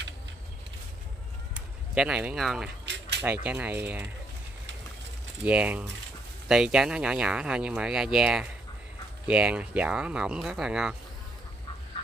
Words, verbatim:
Trái này mới ngon nè. Đây trái này vàng, tuy trái nó nhỏ nhỏ thôi nhưng mà ra da vàng, vỏ mỏng rất là ngon.